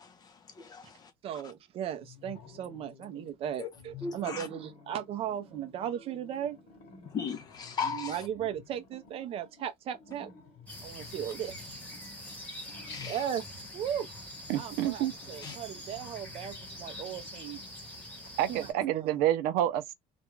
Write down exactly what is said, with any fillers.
So yes, thank you so much. I needed that. I'm about to go get this alcohol from the Dollar Tree today. Hmm. When I get ready to take this thing down, tap, tap, tap. I want to feel this. Yes. Woo. I don't know how to say, buddy, that whole bathroom like oil change. I could, I could just envision a whole a